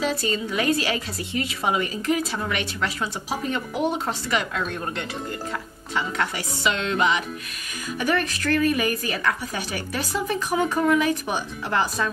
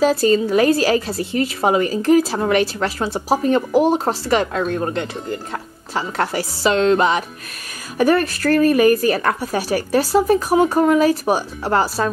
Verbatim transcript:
thirteen, the Lazy Egg has a huge following and good Tamil-related restaurants are popping up all across the globe. I really want to go to a good ca Tamil cafe so bad. They're extremely lazy and apathetic. There's something comical and relatable about